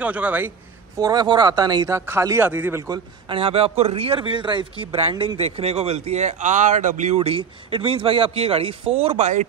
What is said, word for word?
हो चुका है भाई, फोर बाई फोर आता नहीं था, खाली आती थी बिल्कुल। एंड यहाँ पे आपको रियर व्हील ड्राइव की ब्रांडिंग देखने को मिलती है, R W D. It means भाई आपकी ये गाड़ी फोर बाई